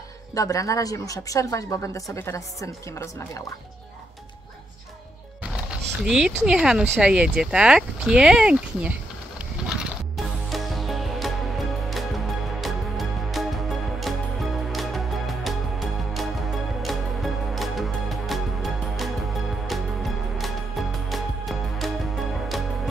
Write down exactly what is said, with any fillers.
Dobra, na razie muszę przerwać, bo będę sobie teraz z synkiem rozmawiała. Ślicznie Hanusia jedzie, tak? Pięknie.